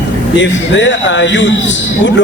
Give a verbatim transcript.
If there are youths who don't